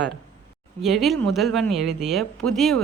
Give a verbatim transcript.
எழில் முதல்வன் எழுதிய புதிய